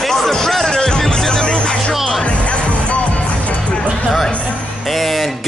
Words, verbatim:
It's the Predator if he was in the movie Tron. All right. And